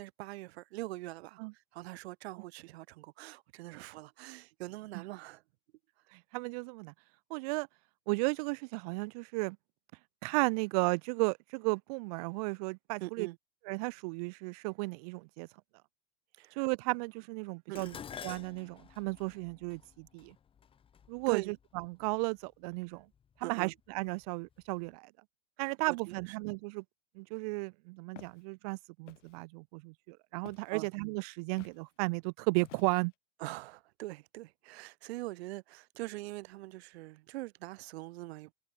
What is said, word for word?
那是八月份儿六个月了吧，嗯。然后他说账嗯。户取消成功，我真的是服了，有那么难吗？对，他们就这么难。我觉得我觉得这个事情好像就是看那个这个这个部门儿，或者说把处理嗯嗯。人他属于是社会哪一种阶层的。就是他们就是那种比较低嗯嗯。端的那种，他们做事情就是极低。如果就对。是往高了走的那种，他们还是嗯嗯。会按照效率效率来的。但是大我部分他觉得是。们就是就是怎么讲，就是赚死工资吧，就豁出去了。然后他而且嗯。他那个时间给的范围都特别宽。对对，所以我觉得就是因为他们就是就是拿死工资嘛，又